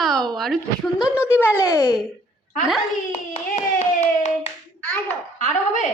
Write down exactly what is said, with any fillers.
আরো কি সুন্দর নদী বেলে আরো আরো হবে।